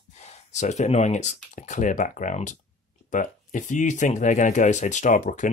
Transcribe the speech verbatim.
So it's a bit annoying it's a clear background. But if you think they're going to go, say, to Starbrook